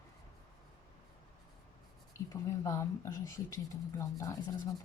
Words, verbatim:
I powiem Wam, że ślicznie to wygląda i zaraz Wam